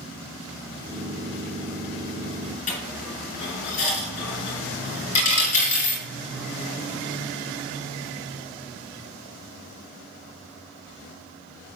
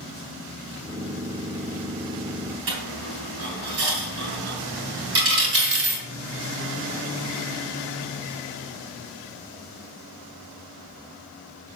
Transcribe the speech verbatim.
(no speech)